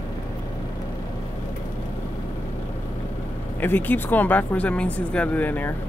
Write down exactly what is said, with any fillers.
If he keeps going backwards, that means he's got it in there.